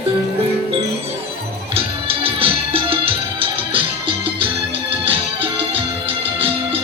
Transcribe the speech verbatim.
(no speech)